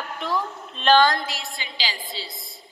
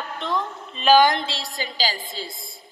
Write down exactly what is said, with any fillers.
to learn these sentences.